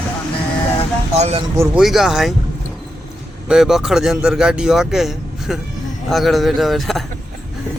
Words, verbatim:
અને પાલનપુર પૂગ્યા હાઈ બે બખડ જંતર ગાડીઓ હાકે આગળ બેઠા બેઠા